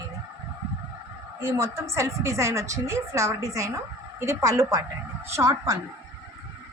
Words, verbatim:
ఇది మొత్తం self design వచ్చింది, ఫ్లవర్ డిజైన్. ఇది పళ్ళు పాట అండి, షార్ట్ పళ్ళు.